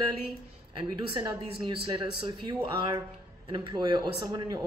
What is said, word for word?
early, and we do send out these newsletters. So if you are an employer or someone in your